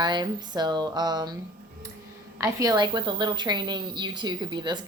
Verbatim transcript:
time. So um, I feel like with a little training, you too could be this